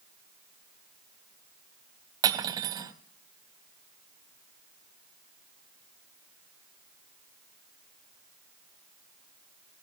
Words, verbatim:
(no speech)